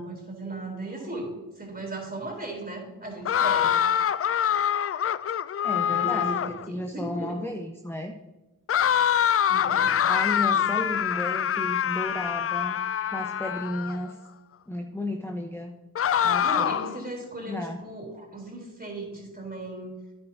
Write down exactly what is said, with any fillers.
Não pode fazer nada. E assim, você vai usar só uma vez, né? A gente pode. É verdade, porque tinha só uma vez, né? Ai, essa linda, eu fiz dourada, com as pedrinhas. Muito bonita, amiga. Ah, e você já escolheu, Já. tipo, os enfeites também.